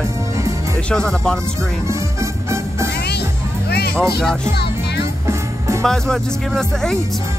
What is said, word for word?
It shows on the bottom screen. Alright, we're at oh gosh. You might as well just give us the eight.